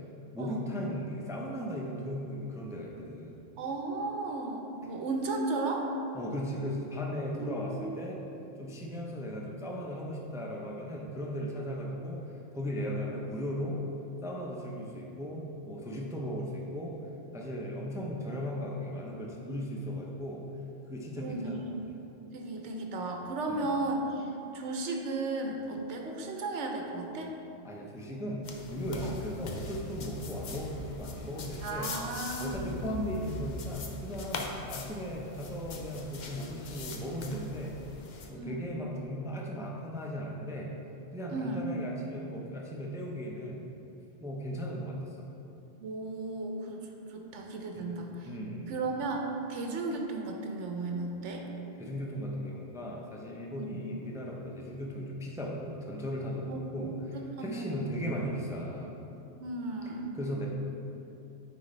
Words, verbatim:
목욕탕 사우나가 있는 그런 데가 있거든. 어, 어, 온천처럼? 어, 그렇지. 그래서 밤에 돌아왔을 때 좀 쉬면서 내가 좀 사우나를 하고 싶다라고 하면은 그런 데를 찾아가지고 거기 예약하면 무료로 사우나도 즐길 수 있고 뭐 조식도 먹을 수 있고 사실 엄청 저렴한 가격에 많은 걸 누릴 수 있어가지고 그게 진짜 괜찮은 것 같아. 되게, 되게 이득이다. 그러면 조식은 어때? 꼭 신청해야 될 것 같아? 아니 조식은 무료야. 그래서 어쩔 수 먹고 안 먹을 것도 안 먹을 수 있는데 어차피 아, 포함되어 있는 거니까 그냥 아침에 가서 그냥 그렇게 먹을 수 먹으면 되는데 뭐 되게 막 종류가 아주 많거나 하지 않은데 그냥 간단하게 응. 아침에 먹 아침에 때우기에는 뭐 괜찮은 것 같았어. 오, 그 좋- 좋다. 기대된다. 음. 그러면 대중교통 같은 경우에는 어때? 대중교통 같은 경우가 사실 일본이 우리나라보다 대중교통이 좀 비싸거든. 전철을 타도 어, 그렇고 그, 어, 택시는 어. 되게 많이 비싸. 음, 그래서 내,